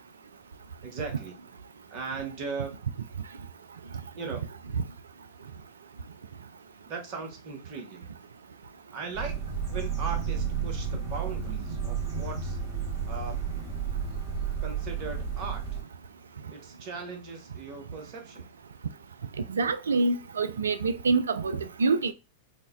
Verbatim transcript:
Exactly. And, uh, you know, that sounds intriguing. I like when artists push the boundaries of what's uh, considered art. It challenges your perception. Exactly. Oh, it made me think about the beauty.